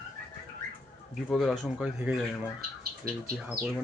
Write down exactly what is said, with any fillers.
বিপদের আশঙ্কায় থেকে যায় আমার যে হা পরিমাণ